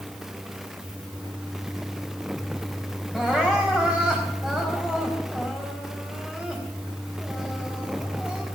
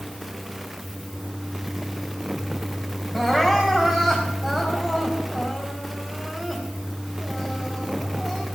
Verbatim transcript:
(no speech)